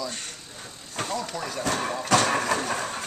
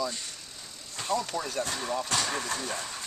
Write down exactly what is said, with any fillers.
How important is that to you often to be able to do that?